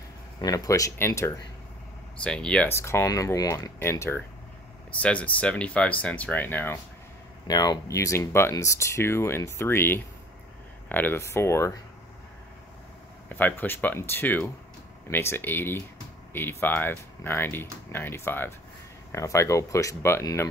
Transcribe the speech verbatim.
I'm going to push enter, saying yes, column number one, enter. It says it's seventy-five cents right now. Now, using buttons two and three out of the four, if I push button two, it makes it eighty, eighty-five, ninety, ninety-five. Now if I go push button number